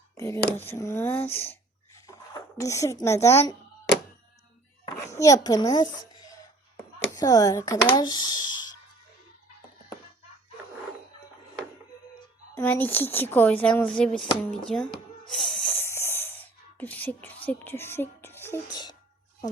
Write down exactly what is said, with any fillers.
Görüyorsunuz. Düşürtmeden yapınız. Sonra kadar hemen iki iki koysam hızlı bitsin video. Yüksek yüksek yüksek yüksek.